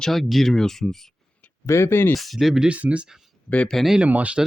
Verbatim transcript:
girmiyorsunuz. V P N'yi silebilirsiniz. V P N ile maçları